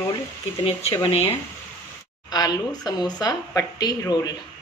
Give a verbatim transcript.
Role कितने अच्छे बने हैं। आलू समोसा पट्टी रोल।